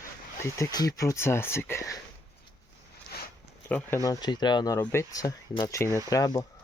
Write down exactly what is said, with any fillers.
Та й такий процесик. Трохи наче й треба наробитися, іначе й не треба.